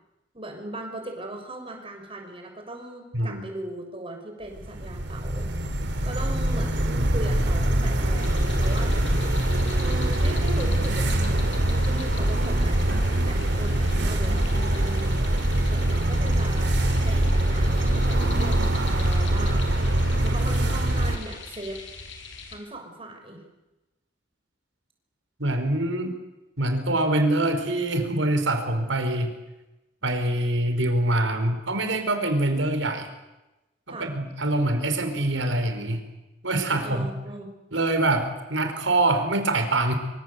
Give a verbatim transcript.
เหมือนบางโปรเจกต์เราก็เข้ามากลางคันอย่างเงี้ยเราก็ต้องอืมกลับไปดูตัวที่เป็นสัญญาเก่าก็ต้องเหมือนคุยกับเขาตั้งแต่ตอนนั้นเพราะว่าอืมไม่ไม่รู้ที่จะทำยังไงที่นี่เขาก็คงแบบแต่ละคนมาเลยส่วนมากก็จะแชร์กันมาแล้วก็แล้วก็ค่อนข้างแบบเซฟทั้งสองฝ่ายเหมือนเหมือนตัวเวนเดอร์ที่บริษัทผมไปไปดีลมาก็ไม่ได้ก็เป็นเวนเดอร์ใหญ่ก็ค่ะเป็นอารมณ์เหมือน เอส เอ็ม อี อสเอ็มอีอะไรอย่างนี้บริษัทผอืมมอืมเลยแบบงัดข้อไม่จ่ายตังค์